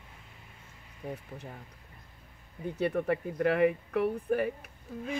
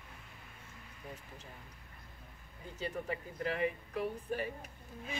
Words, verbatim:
To je v pořádku. Vždyť je to taky drahý kousek.